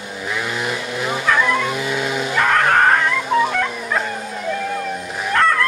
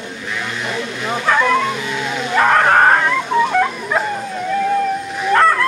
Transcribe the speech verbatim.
(no speech)